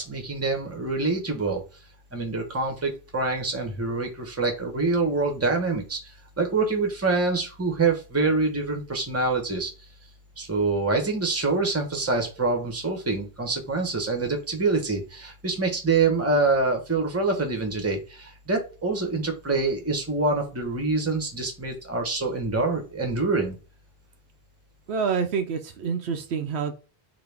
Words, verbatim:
making them relatable. I mean, their conflict, pranks, and heroic reflect real world dynamics, like working with friends who have very different personalities. So I think the stories emphasize problem solving, consequences, and adaptability, which makes them uh, feel relevant even today. That also interplay is one of the reasons these myths are so endure- enduring. Well, I think it's interesting how